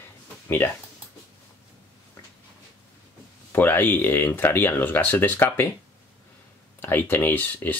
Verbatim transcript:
Mirad. Por ahí eh, entrarían los gases de escape. Ahí tenéis